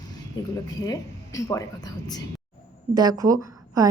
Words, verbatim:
এগুলো খেয়ে পরে কথা হচ্ছে। দেখো